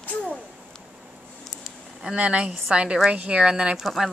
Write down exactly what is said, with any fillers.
And then I signed it right here, and then I put my